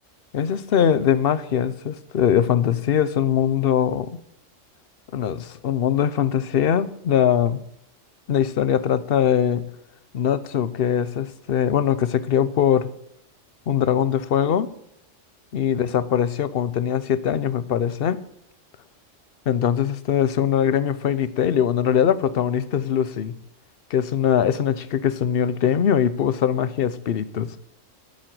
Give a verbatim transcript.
Es este de magia, es este de fantasía, es un mundo, bueno, es un mundo de fantasía. La, la historia trata de Natsu, que es este, bueno, que se crió por un dragón de fuego y desapareció cuando tenía siete años, me parece. Entonces este es uno del gremio Fairy Tail y bueno, en realidad la protagonista es Lucy, que es una, es una chica que se unió al gremio y pudo usar magia de espíritus.